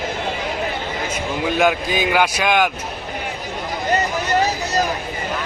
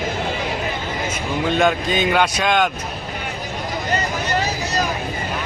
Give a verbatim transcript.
কুমিল্লার কিং রাশেদ